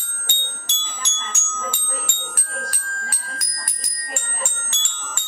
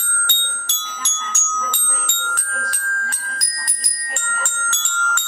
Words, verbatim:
(no speech)